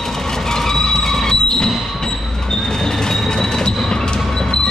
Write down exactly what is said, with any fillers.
(no speech)